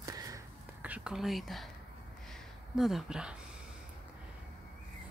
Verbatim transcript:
Także kolejne. No dobra.